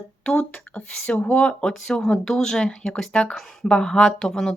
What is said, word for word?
Тут всього оцього дуже якось так багато, воно